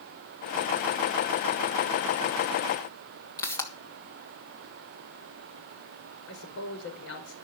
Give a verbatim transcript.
I suppose at the outset